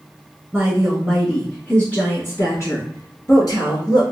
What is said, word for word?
By the Almighty, his giant stature. Bro Tao, look!